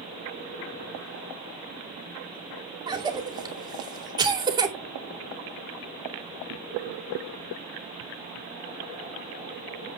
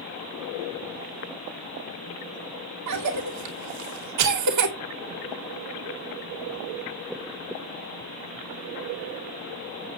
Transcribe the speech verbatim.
(no speech)